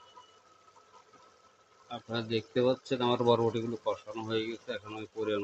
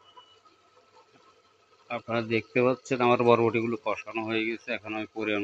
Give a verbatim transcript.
আপনারা দেখতে পাচ্ছেন আমার বরবটিগুলো কষানো হয়ে গেছে, এখন আমি পরিমাণ